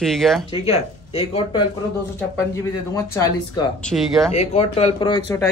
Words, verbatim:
ठीक है ठीक है। एक और ट्वेल्व प्रो दो सौ छप्पन जीबी दे दूंगा चालीस का। ठीक है। एक और ट्वेल्व प्रो एक सौ